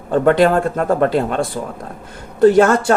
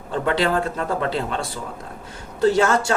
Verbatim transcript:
और बटे हमारा कितना था, बटे हमारा सौ आता है। तो यहाँ